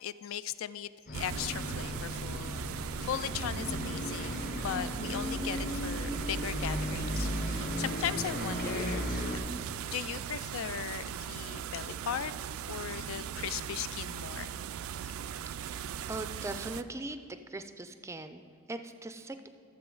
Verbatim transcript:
It makes the meat extra flavorful. Po lechon is amazing, but we only get it for bigger gatherings. Sometimes I wonder, do you prefer the belly part or the crispy skin more? Oh, definitely the crispy skin. It's the sick